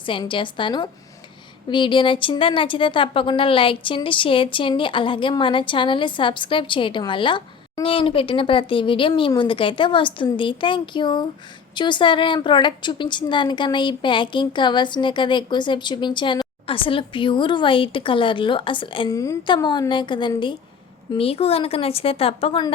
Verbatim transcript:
Send చేస్తాను. Video నచ్చిందా? నచ్చితే తప్పకుండా లైక్ చేయండి, షేర్ చేయండి. అలాగే మన ఛానల్ని సబ్స్క్రైబ్ చేయటం వల్ల నేను పెట్టిన ప్రతి వీడియో మీ ముందుకైతే వస్తుంది. Thank you. చూసారా, నేను ప్రోడక్ట్ చూపించిన దానికన్నా ఈ ప్యాకింగ్ కవర్స్నే కదా ఎక్కువసేపు చూపించాను. అసలు ప్యూర్ వైట్ కలర్లో అసలు ఎంత బాగున్నాయి కదండి. మీకు కనుక నచ్చితే తప్పకుండా